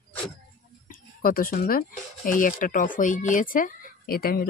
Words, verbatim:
কত সুন্দর, এই একটা টপ হয়ে গিয়েছে। এতে আমি